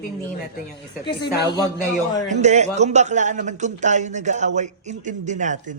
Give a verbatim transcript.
Intindihin natin yung isa't isa. Wag na yung... Hindi, kung baklaan naman, kung tayo nag-aaway, intindi natin.